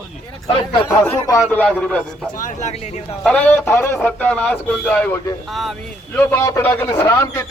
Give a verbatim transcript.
खासू पांच लाख रुपया देता। अरे थारो सत्यानाश कौन जाएगो के यो बाप डाकल शाम के